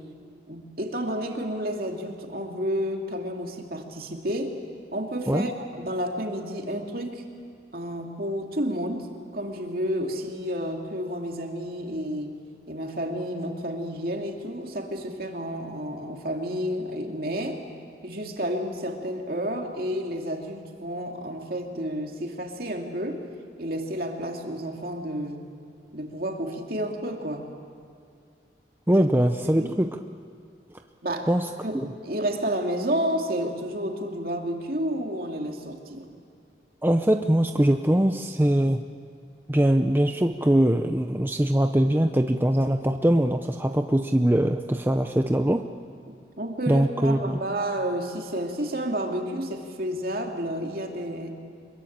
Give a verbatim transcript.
Étant donné que nous, les adultes, on veut quand même aussi participer, on peut Ouais. faire dans l'après-midi un truc euh, pour tout le monde, comme je veux aussi euh, que moi, mes amis et, et ma famille, notre famille viennent et tout. Ça peut se faire en, en- en famille, mais jusqu'à une certaine heure et les adultes vont en fait euh, s'effacer un peu et laisser la place aux enfants de, de pouvoir profiter entre eux, quoi. Ouais, ben, c'est ça le truc. Bah, Je pense que ils restent à la maison, c'est toujours autour du barbecue ou on les laisse sortir? En fait, moi, ce que je pense, c'est bien, bien sûr que, euh, si je me rappelle bien, tu habites dans un appartement, donc ça sera pas possible euh, de faire la fête là-bas. On peut le Donc, faire euh, en bas, euh, si c'est si c'est un barbecue, c'est faisable. Il y a des,